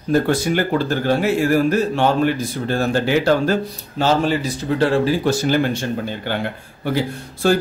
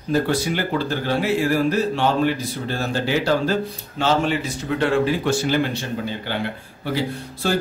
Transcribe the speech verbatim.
இந்த क्वेश्चनல கொடுத்திருக்காங்க. இது வந்து நார்மலி டிஸ்ட்ரிபியூட்டட். அந்த டேட்டா வந்து நார்மலி டிஸ்ட்ரிபியூட்டட் அப்படினு क्वेश्चनல மென்ஷன் பண்ணிருக்காங்க. ஓகே. சோ